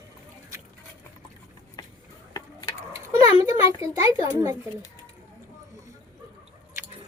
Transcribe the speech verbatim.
আমি তো মাছ কিনতে তাই তো আমি মাছ কিনি